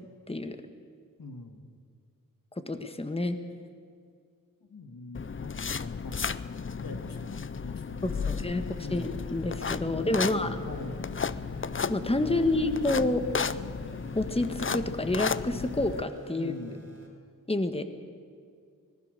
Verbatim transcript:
っていうことですよね。そうそう、ややこしいんですけど、でもまあ、まあ、単純にこう落ち着くとかリラックス効果っていう意味で